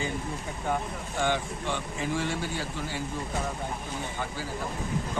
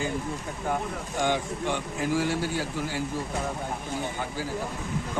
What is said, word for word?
NGO একটা এনওএলএমেরই একজন NGO তারা দায়িত্ব নিয়ে থাকবেন এটা